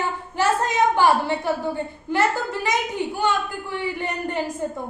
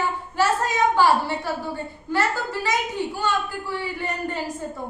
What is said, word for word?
वैसा ही आप बाद में कर दोगे। मैं तो बिना ही ठीक हूँ आपके कोई लेन देन से। तो